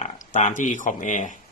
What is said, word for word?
ตามที่คอมแอร์